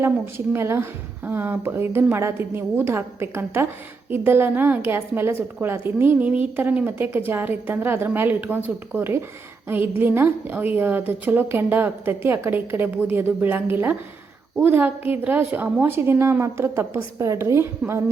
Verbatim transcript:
ಎಲ್ಲ ಮುಗಿಸಿದ ಮೇಲೆ ಇದನ್ನು ಮಾಡತ್ತಿದ್ನಿ, ಊದು ಹಾಕ್ಬೇಕಂತ ಇದ್ದೆಲ್ಲನ ಗ್ಯಾಸ್ ಮೇಲೆ ಸುಟ್ಕೊಳತ್ತಿದ್ನಿ. ನೀವು ಈ ಥರ ನಿಮ್ಮ ಮತ್ತೆ ಜಾರ್ ಇತ್ತಂದ್ರೆ ಅದ್ರ ಮೇಲೆ ಇಟ್ಕೊಂಡು ಸುಟ್ಕೋರಿ ಇಡ್ಲಿನ, ಅದು ಚಲೋ ಕೆಂಡ ಆಗ್ತೈತಿ, ಆ ಕಡೆ ಈ ಕಡೆ ಬೂದಿ ಅದು ಬೀಳಂಗಿಲ್ಲ. ಊದು ಹಾಕಿದ್ರೆ ಅಮಾವಾಸ್ಯೆ ದಿನ ಮಾತ್ರ ತಪ್ಪಿಸ್ಬೇಡ್ರಿ.